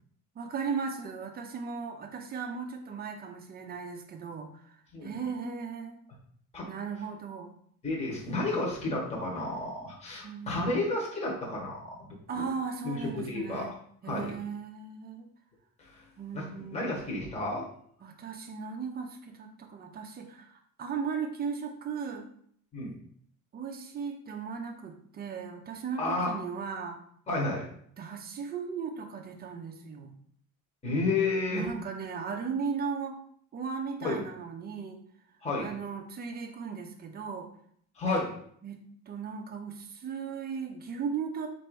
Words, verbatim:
わかります。私も、私はもうちょっと前かもしれないですけど。へうん。え、パ、なるほど。でですね、何が好きだったかな。うん、カレーが好きだったかな、僕。ああ、そうなんで給食で言えば。すね。へはい。え、うな、何が好きん、でした？私何が好きだったかな。私、あんまり給食、うん。美味しいって思わなくって、私の時あには、あ、はいはい。脱脂粉乳とか出たんですよ。ええなんかね、アルミのお椀みたいはい、なのに、はい、あの、ついでいくんですけど、はい。えっと、なんか薄い牛乳だっ